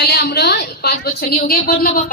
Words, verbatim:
আমরা পাঁচ বছর নিয়ে हो गए बदलाव